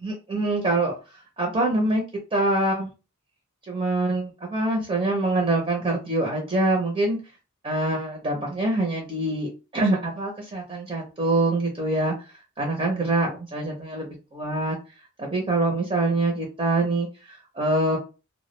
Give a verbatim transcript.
Mhm, kalau, apa namanya, kita cuman, apa, istilahnya mengandalkan kardio aja mungkin, eee, dampaknya hanya di, apa, kesehatan jantung gitu ya, karena kan gerak misalnya jantungnya lebih kuat. Tapi kalau misalnya kita nih, eee